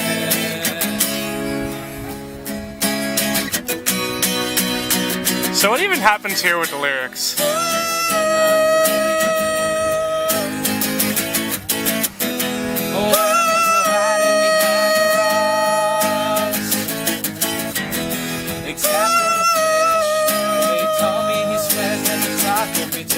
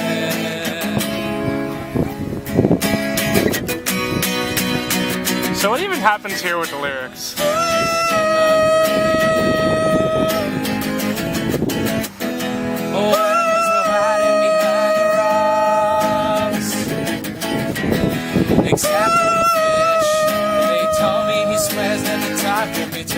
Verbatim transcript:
So what even happens here with the lyrics? Oh, hiding behind the rocks. Except for the fish, they told me he swears that the doc will be